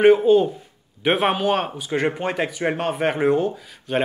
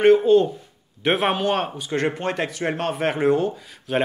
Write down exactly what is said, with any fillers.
le haut devant moi, où ce que je pointe actuellement vers le haut, vous allez